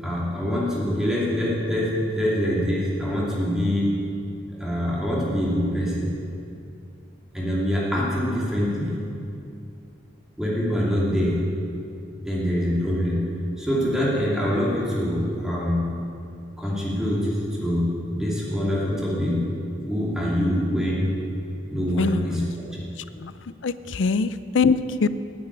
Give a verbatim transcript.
uh, I want to okay let let let let like this. I want to be uh, I want to be a good person, and then we are acting differently when people are not there, then there is a problem. So to that end, I would love you to um, contribute to this wonderful topic. Who are you when no one is watching? Okay, thank you.